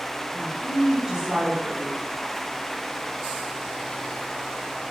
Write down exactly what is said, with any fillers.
And huge desire for you.